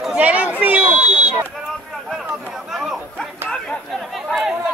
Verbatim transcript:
Get in for you.